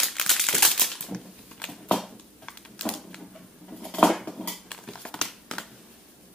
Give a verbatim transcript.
(no speech)